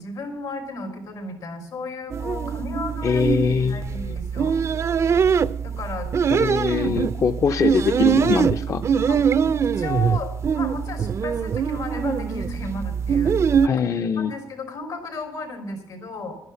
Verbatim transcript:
自分も相手の受け取るみたいな、そういうこう噛み合わないんですよ。だから、えー、高校生でできるものなんですか？一応、まあ、もちろん失敗するときもあればできるときもあるっていうなんですけど、感覚で覚えるんですけど、